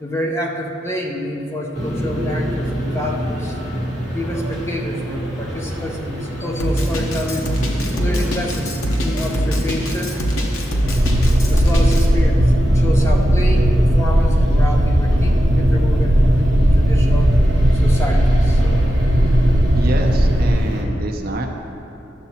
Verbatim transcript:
The very act of playing reinforced cultural narratives and values. Even spectators were participants in this cultural storytelling, learning lessons through observation as well as experience. It shows how playing, performance, and morality were deeply interwoven in traditional societies. Yes, and this night